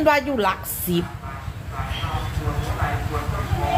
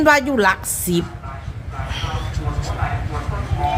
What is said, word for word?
ว่าอยู่หลักสิบ